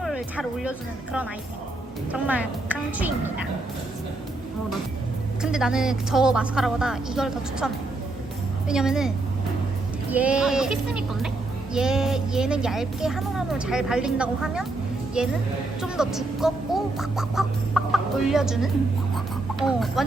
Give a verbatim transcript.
을 잘 올려주는 그런 아이템. 정말 강추입니다. 어, 나... 근데 나는 저 마스카라보다 이걸 더 추천해. 왜냐면은 얘... 아, 이거 키스미 건데? 얘, 얘는 얇게 한 올 한 올 잘 발린다고 하면 얘는 좀 더 두껍고 확확확 빡빡 올려주는 어,